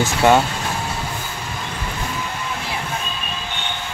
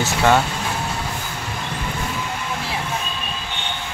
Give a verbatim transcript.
इसका